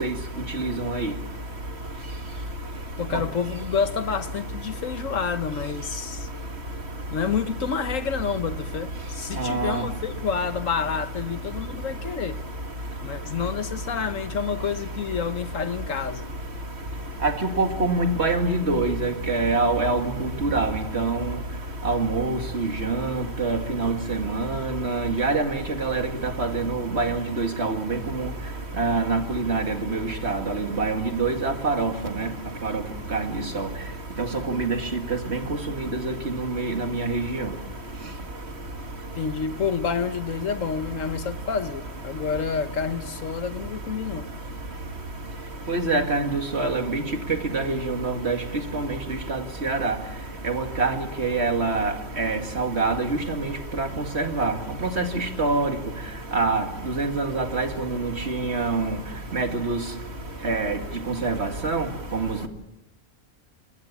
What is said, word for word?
vocês utilizam aí? Pô, cara, o povo gosta bastante de feijoada, mas não é muito uma regra não, Botafé. Se ah. tiver uma feijoada barata ali, todo mundo vai querer. Mas não necessariamente é uma coisa que alguém faria em casa. Aqui o povo come muito baião de dois, é, é, é algo cultural, então almoço, janta, final de semana, diariamente a galera que está fazendo baião de dois, que é algo bem comum ah, na culinária do meu estado. Além do baião de dois, a farofa, né? A farofa com carne de sol. Então são comidas típicas bem consumidas aqui no meio, na minha região. Entendi. Pô, um baião de dois é bom, minha mãe sabe fazer. Agora, carne de sol eu nunca comi não. Pois é, a carne do sol ela é bem típica aqui da região nordeste, principalmente do estado do Ceará. É uma carne que ela é salgada justamente para conservar. É um processo histórico. Há duzentos anos atrás, quando não tinham métodos é, de conservação, como os